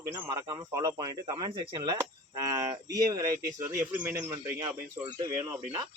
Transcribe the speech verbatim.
அப்படின்னா மறக்காமல் ஃபாலோ பண்ணிவிட்டு கமெண்ட் செக்ஷனில் பிஏ வெரைட்டிஸ் வந்து எப்படி மெயின்டைன் பண்ணுறீங்க அப்படின்னு சொல்லிட்டு வேணும் அப்படின்னா